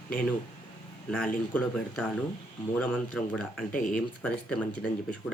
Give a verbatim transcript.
నేను నా లింకులో పెడతాను. మూలమంత్రం కూడా అంటే ఏం స్మరిస్తే మంచిదని చెప్పేసి కూడా